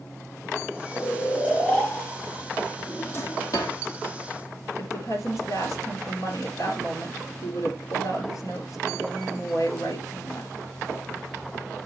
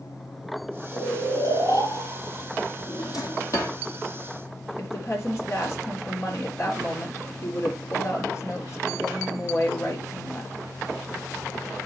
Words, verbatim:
If the peasant's gas came from money at that moment, he would have pulled out his notes and given them away right and left.